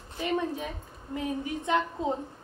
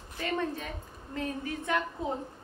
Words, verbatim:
ते म्हणजे मेहंदीचा कोन